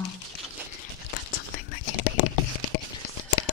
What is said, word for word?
If that's something that you'd be interested in.